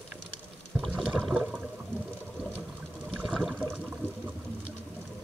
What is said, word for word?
(no speech)